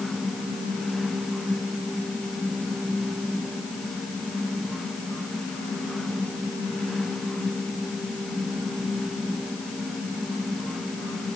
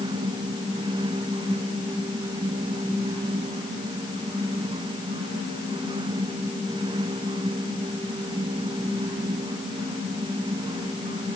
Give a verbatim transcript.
(no speech)